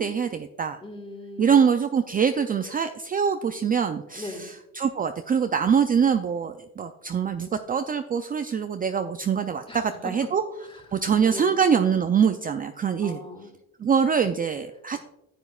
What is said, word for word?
때 해야 되겠다. 음. 이런 걸 쪼끔 계획을 좀 사 세워 보시면 네. 좋을 것 같아요. 그리고 나머지는 뭐 막 정말 누가 떠들고 소리 지르고 내가 뭐 중간에 왔다 갔다 해도 뭐 전혀 네. 상관이 없는 업무 있잖아요, 그런 일. 어. 그거를 인제 하